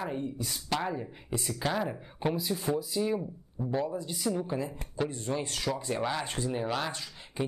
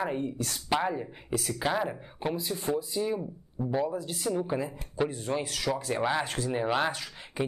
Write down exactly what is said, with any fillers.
e espalha esse cara como se fosse bolas de sinuca, né? Colisões, choques elásticos, inelásticos, que a